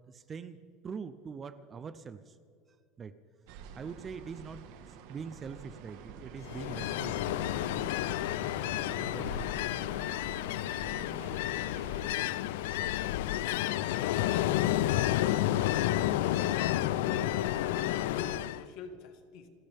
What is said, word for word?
staying true to what ourselves, right? I would say it is not being selfish, right? It, it is being social justice